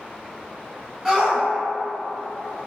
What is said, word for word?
(no speech)